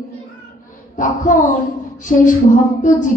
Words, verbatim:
তখন শেষ ভক্ত